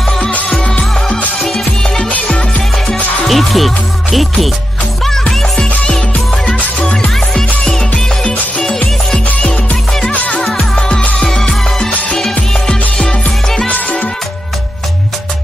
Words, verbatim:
एक एक एक एक